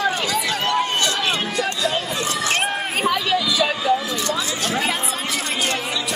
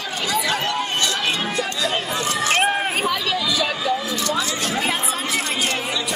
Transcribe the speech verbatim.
How you enjoy going? We had sunshine.